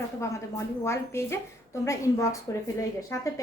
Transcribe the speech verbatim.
অথবা আমাদের মলি ওয়ার্ল্ড পেজে তোমরা ইনবক্স করে ফেলো। এই যে সাথে